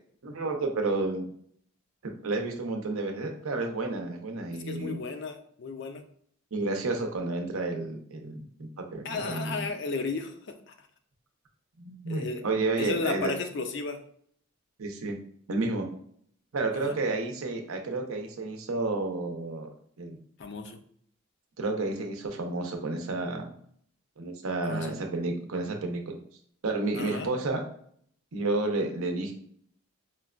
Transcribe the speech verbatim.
No digo que, pero la he visto un montón de veces. Claro, es buena, es buena Sí, es muy y, buena, muy buena. y gracioso cuando entra el, el, el Tucker, ¿no? El- ¡Ah! El grillo. Eh, Oye, esa es oye, la pareja el- explosiva. sí, sí, el mismo. Claro, creo que Ajá, ahí se, ah, creo que ahí se hizo, el- famoso. creo que ahí se hizo famoso con esa, con Con esa, esa esa. película, con esa película. Claro, mi, mi Ajá. esposa, yo le, le dije